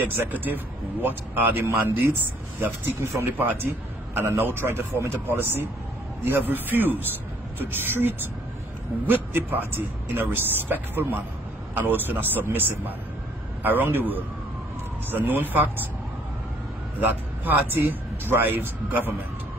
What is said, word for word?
executive, what are the mandates they have taken from the party and are now trying to form into policy. They have refused to treat with the party in a respectful manner and also in a submissive manner. Around the world, it's a known fact that party drives government.